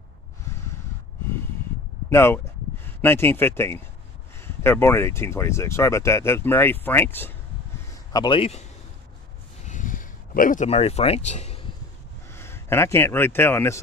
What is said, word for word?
No, nineteen fifteen. They were born in eighteen twenty-six. Sorry about that. That's Mary Franks, I believe. I believe it's a Mary Franks. And I can't really tell in this